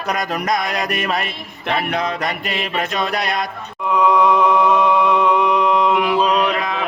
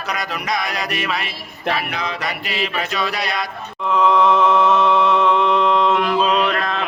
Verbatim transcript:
वक्रतुण्डाय धीमहि तन्नो दन्ती प्रचोदयात्। ॐ